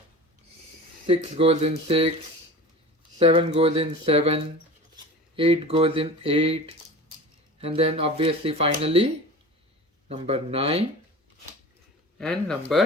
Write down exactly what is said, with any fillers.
six goes in six, seven goes in seven, eight goes in eight, and then obviously finally number nine and number